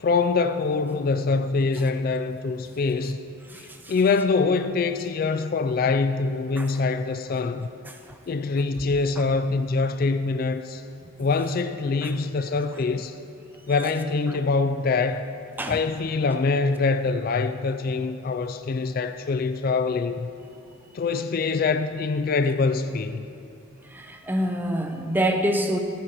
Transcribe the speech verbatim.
from the core to the surface and then through space. Even though it takes years for light to move inside the sun, it reaches Earth in just eight minutes once it leaves the surface. When I think about that, I feel amazed that the light touching our skin is actually traveling through space at incredible speed. Uh, that is so